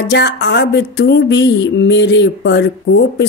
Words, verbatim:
जा अब तू भी मेरे प्रकोप